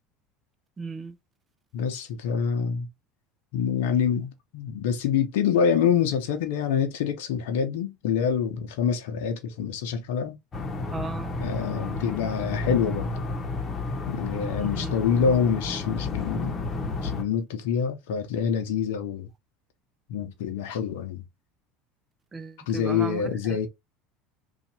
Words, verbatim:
مم. بس ف يعني بس بيبتدوا بقى يعملوا المسلسلات اللي هي على نتفليكس والحاجات دي اللي هي الخمس حلقات والخمستاشر حلقة. اه. آه بتبقى حلوة برضه، اللي هي مش طويلة ومش مش بي- مش بنمط فيها، فهتلاقيها لذيذة و- وبتبقى حلوة يعني. بتبقى زي معمولة. زي